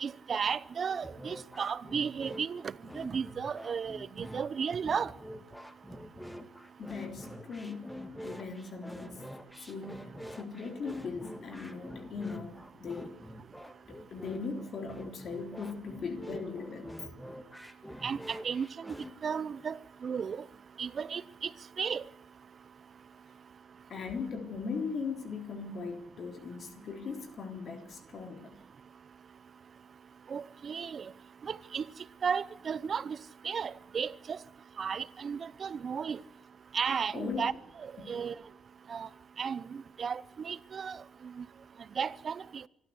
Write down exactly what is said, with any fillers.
is that the they stop behaving the deserve uh, deserve real love. That's true. When someone se- secretly feels I'm not enough, they they look for outside proof to feel valuable. And attention becomes the proof, even if it's fake. And the moment things become quiet, those insecurities come back stronger. Okay, but insecurity does not disappear. They just hide under the noise, and that Or uh, uh, and that's make uh, mm, that's when the people